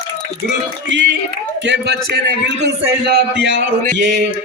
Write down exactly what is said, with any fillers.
group ई के बच्चे ने बिल्कुल सही जवाब दिया और उन्हें ये